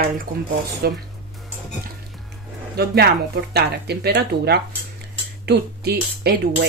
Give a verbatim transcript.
il composto. Dobbiamo portare a temperatura tutti e due